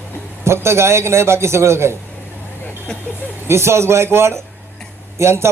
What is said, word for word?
फक्त गायक नाही, बाकी सगळं काय. विश्वास गायकवाड यांचा